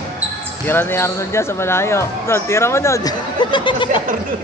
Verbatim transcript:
Tira ni Arnold dyan sa malayo. Tol, tira mo doon.